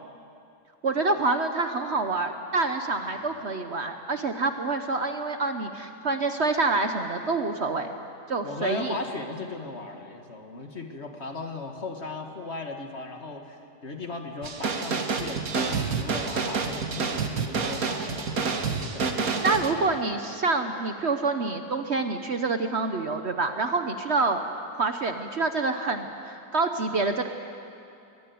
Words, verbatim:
我觉得滑轮它很好玩儿，大人小孩都可以玩，而且它不会说啊，因为啊你突然间摔下来什么的都无所谓，就我们滑随意。雪的时候就能玩了，有时候我们去，比如说爬到那种后山户外的地方，然后有的地方，比如说板上去了之后，你就会往下那如果你像你，譬如说你冬天你去这个地方旅游，对吧？然后你去到滑雪，你去到这个很高级别的这个